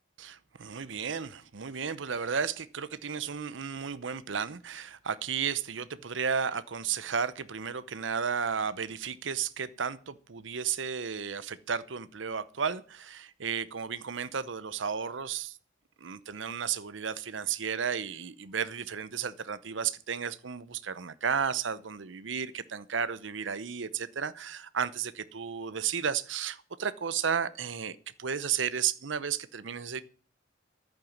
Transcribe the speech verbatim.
Muy bien, muy bien. Pues la verdad es que creo que tienes un, un muy buen plan. Aquí, este, yo te podría aconsejar que primero que nada verifiques qué tanto pudiese afectar tu empleo actual. Eh, como bien comentas, lo de los ahorros, mm, tener una seguridad financiera y, y ver diferentes alternativas que tengas, como buscar una casa, dónde vivir, qué tan caro es vivir ahí, etcétera, antes de que tú decidas. Otra cosa eh, que puedes hacer es, una vez que termines ese